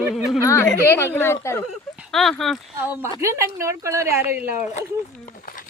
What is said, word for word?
ಮಗ ನಂಗೆ ನೋಡ್ಕೊಳ್ಳೋರು ಯಾರು ಇಲ್ಲ ಅವಳು.